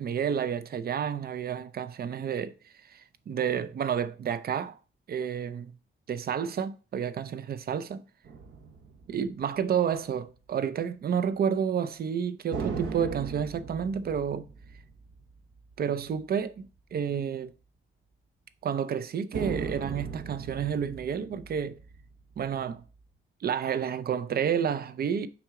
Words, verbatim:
Miguel, había Chayanne, había canciones de, de bueno, de, de acá, eh, de salsa, había canciones de salsa. Y más que todo eso, ahorita no recuerdo así qué otro tipo de canción exactamente, pero, pero supe eh, cuando crecí que eran estas canciones de Luis Miguel, porque, bueno, las, las encontré, las vi